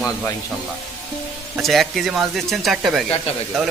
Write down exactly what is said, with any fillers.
মাছ ভাই ইনশাআল্লাহ। আচ্ছা এক কেজি মাছ দিচ্ছেন চারটা ব্যাগে? চারটা ব্যাগে। তাহলে